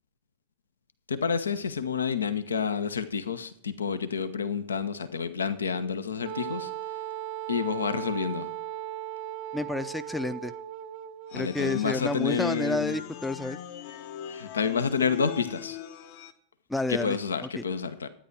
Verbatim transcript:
¿Te parece si hacemos una dinámica de acertijos? Tipo, yo te voy preguntando, o sea, te voy planteando los acertijos y vos vas resolviendo. Me parece excelente. Creo Vale, que también sería vas a una buena manera de tener, disfrutar, ¿sabes? también vas a tener dos pistas. Dale, ¿Qué puedes dale. usar? Ok. ¿Qué puedes usar? Claro.